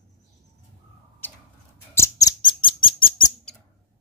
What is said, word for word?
(no speech)